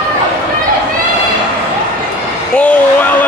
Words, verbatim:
Oh,